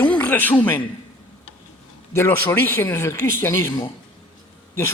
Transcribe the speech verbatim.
un resumen de los orígenes del cristianismo,